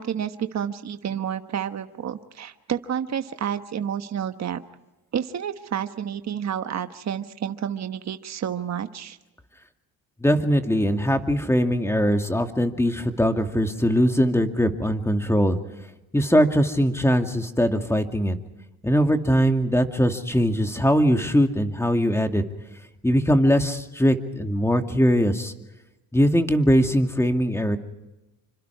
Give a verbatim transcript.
emptiness becomes even more powerful. The contrast adds emotional depth. Isn't it fascinating how absence can communicate so much? Definitely, and happy framing errors often teach photographers to loosen their grip on control. You start trusting chance instead of fighting it. And over time, that trust changes how you shoot and how you edit. You become less strict and more curious. Do you think embracing framing errors